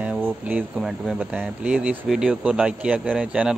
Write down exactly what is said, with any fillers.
वो please comment में बताएं। प्लीज़ इस वीडियो को लाइक किया करें, चैनल